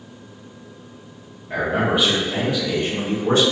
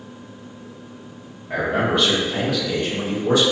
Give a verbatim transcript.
I remember a certain famous occasion when you forced